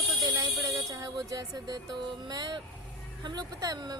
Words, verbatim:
तो देना ही पड़ेगा, चाहे वो जैसे दे। तो मैं हम लोग पता है